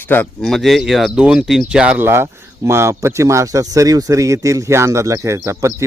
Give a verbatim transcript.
म्हणजे दोन तीन चारला म पश्चिम महाराष्ट्रात सरीव सरी येतील हे अंदाज लक्षात यायचा. पश्चिम